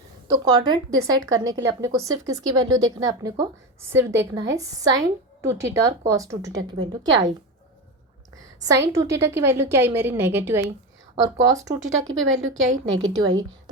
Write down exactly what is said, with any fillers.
तो quadrant decide करने के लिए अपने को सिर्फ किसकी वैल्यू देखना है, अपने को सिर्फ देखना है साइन टू थीटा और कॉस टू थीटा की वैल्यू क्या आई। साइन टू थीटा की वैल्यू क्या आई मेरी, नेगेटिव आई, और कॉस टू थीटा की भी वैल्यू क्या आई, नेगेटिव आई।